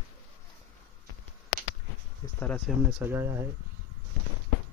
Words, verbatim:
इस तरह से हमने सजाया है।